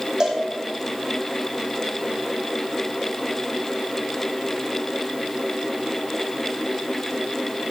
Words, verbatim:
(no speech)